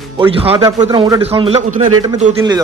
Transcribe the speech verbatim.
और यहाँ पे आपको इतना मोटा डिस्काउंट मिला, उतने रेट में दो तीन ले जाओ।